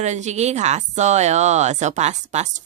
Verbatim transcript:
시기 갔어요. So past past